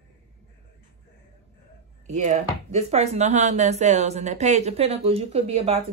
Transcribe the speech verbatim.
Yeah, this person done hung themselves, and that Page of Pentacles, you could be about to